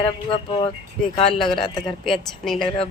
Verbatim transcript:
मेरा बुआ बहुत बेकार लग रहा था घर पे, अच्छा नहीं लग रहा।